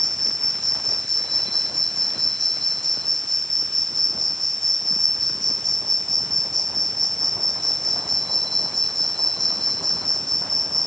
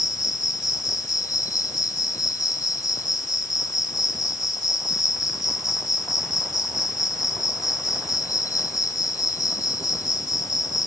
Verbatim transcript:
(no speech)